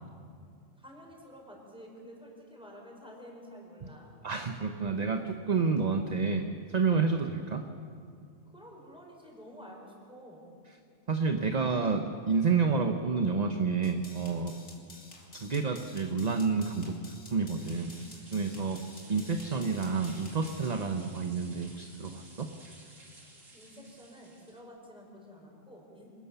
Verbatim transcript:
당연히 들어봤지. 근데 솔직히 말하면 자세히는 잘 몰라. 아, 그렇구나. 내가 조금 너한테 설명을 해줘도 될까? 그럼 물론이지. 너무 알고 싶어. 사실 내가 인생 영화라고 꼽는 영화 중에 어, 두 개가 제일 놀란 감독 작품이거든. 그 중에서 인셉션이랑 인터스텔라라는 영화 있는데 혹시 들어봤어? 인셉션은 들어봤지만 보지 않았고,